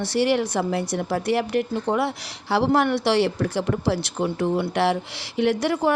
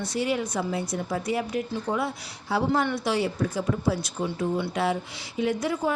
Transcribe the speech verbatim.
సీరియల్కి సంబంధించిన ప్రతి అప్డేట్ను కూడా అభిమానులతో ఎప్పటికప్పుడు పంచుకుంటూ ఉంటారు. వీళ్ళిద్దరూ కూడా